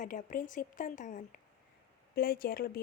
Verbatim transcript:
Pada prinsip tantangan, belajar lebih